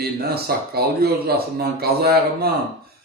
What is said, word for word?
ilə, saqqal yozasından, qaz ayağından